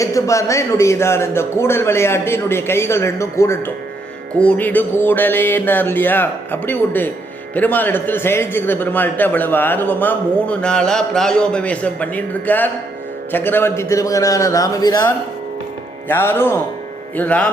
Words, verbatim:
ஏற்றுப்பார்னா என்னுடைய இதான் இந்த கூடல் விளையாட்டு என்னுடைய கைகள் ரெண்டும் கூடட்டும், கூடிடு கூடலேன்னார் இல்லையா, அப்படி விட்டு பெருமாள் இடத்துல சயனிச்சுக்கிற பெருமாள்கிட்ட அவ்வளவு ஆர்வமாக மூணு நாளாக பிராயோபவேசம் பண்ணிட்டு இருக்கார் சக்கரவர்த்தி திருமகனான ராமபிரான். யாரும் ராம